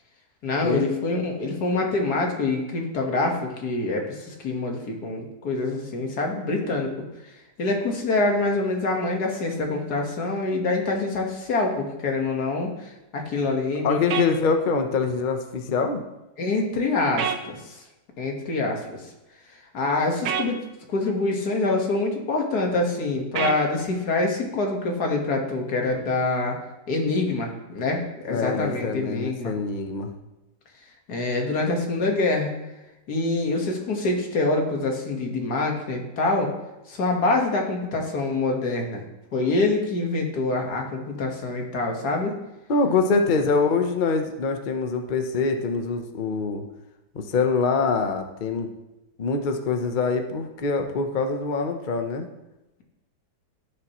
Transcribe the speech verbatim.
Não, ele foi um, ele foi um matemático e criptógrafo, que é pessoas que modificam coisas assim, sabe? Britânico. Ele é considerado mais ou menos a mãe da ciência da computação e da inteligência artificial, porque querendo ou não, aquilo ali, Alguém que ele fez o quê? Uma inteligência artificial? entre aspas, entre aspas. As suas contribu- contribuições, elas foram muito importantes, assim, para decifrar esse código que eu falei para tu, que era da Enigma, né? É, esse, Exatamente, esse Enigma. enigma. É, durante a Segunda Guerra. E os seus conceitos teóricos assim de, de máquina e tal são a base da computação moderna. Foi ele que inventou a, a computação e tal, sabe? Não, com certeza. Hoje nós, nós temos o P C, temos o, o, o celular, temos muitas coisas aí porque, por causa do Alan Turing, né?